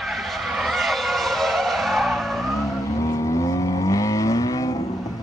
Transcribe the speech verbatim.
(no speech)